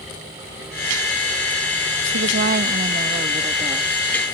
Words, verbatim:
She was lying on a narrow little bed.